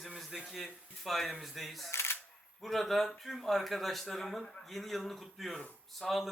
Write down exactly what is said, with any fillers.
Merkezimizdeki itfaiyemizdeyiz. Burada tüm arkadaşlarımın yeni yılını kutluyorum. Sağlık